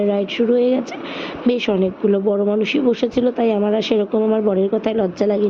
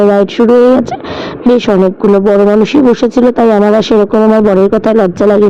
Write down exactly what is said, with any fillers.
Ride শুরু হয়ে গেছে। বেশ অনেকগুলো বড় মানুষই বসেছিল, তাই আমার আর সেরকম আমার বরের কথা লজ্জা লাগে